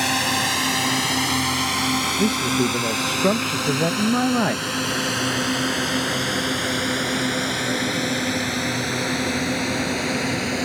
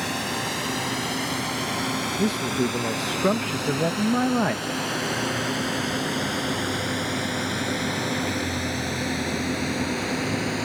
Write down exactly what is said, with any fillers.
This will be the most scrumptious event in my life.